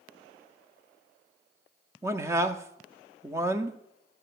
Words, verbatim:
one half, one,